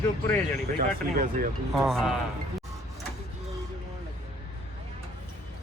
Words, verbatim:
ਦੇ ਉੱਪਰ ਹੀ ਜਾਣੀ ਬਈ ਘੱਟ ਨਹੀਂ ਵੈਸੇ ਹਾਂ ਹਾਂ